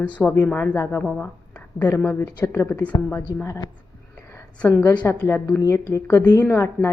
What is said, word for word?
स्वाभिमान जागा व्हावा. धर्मवीर छत्रपती संभाजी महाराज. संघर्षातल्या दुनियेतले कधीही न आटणारे